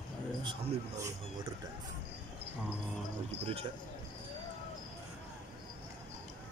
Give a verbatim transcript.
सामने बना हुआ है वाटर टैंक, ब्रिज है।